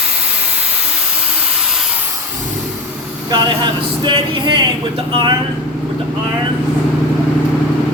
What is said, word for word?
Gotta have a steady hand with the iron, with the iron.